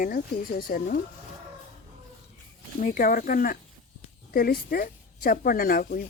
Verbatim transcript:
నేను తీసేసాను. మీకు ఎవరికన్నా తెలిస్తే చెప్పండి నాకు.